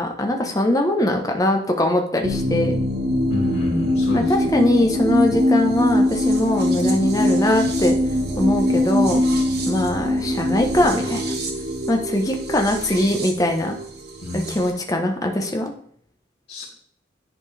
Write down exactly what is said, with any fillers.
あ、あ、なんかそんなもんなのかなとか思ったりして、うん、そうまあ、です確かね。にその時間は私も無駄になるなって思うけど、まあしゃあないかみたいな、まあ次かな次みたいなうん、気持ちかな私は。